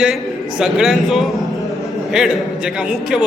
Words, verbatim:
सगळ्यांचो हेड जे का मुख्य